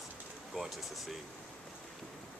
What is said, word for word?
going to succeed.